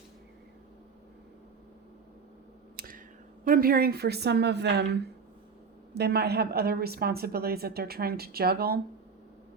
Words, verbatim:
What I'm hearing for some of them, they might have other responsibilities that they're trying to juggle.